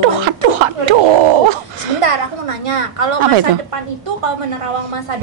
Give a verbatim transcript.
Aduh, aduh, aduh. Sebentar, aku mau nanya. Kalau masa itu? depan itu, kalau Menerawang masa